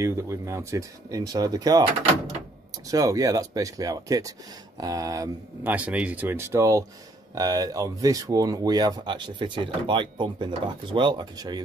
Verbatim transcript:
that we've mounted inside the car. So yeah, that's basically our kit. Um, nice and easy to install. Uh, on this one we have actually fitted a bike pump in the back as well. I can show you